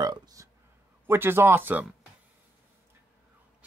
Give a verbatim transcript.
which is awesome.